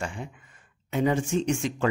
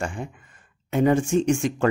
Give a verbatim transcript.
है, energy is equal